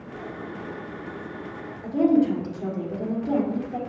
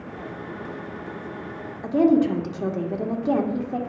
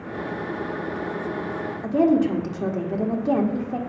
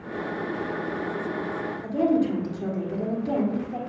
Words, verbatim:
Again he tried to kill David, and again he failed.